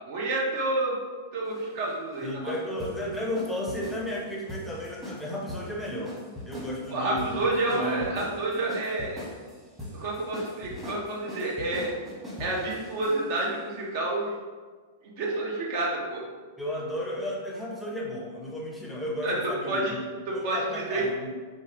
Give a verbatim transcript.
Ruim é teu, teu ficar eu pego, pego o pau, você na minha época de metaleira também. Rhapsody é melhor. Eu gosto do. Rhapsody é. Rhapsody é. Como eu posso explicar? Como dizer? É, é a virtuosidade musical impersonificada, pô. Eu adoro. Eu, Rhapsody é bom, eu não vou mentir, não. Eu gosto. Tu pode, tu pode dizer.